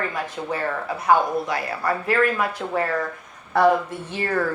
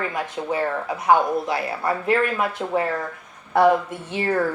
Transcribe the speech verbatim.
very much aware of how old I am. I'm very much aware of the years